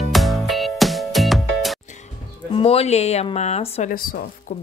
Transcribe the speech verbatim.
Molhei a massa, olha só, ficou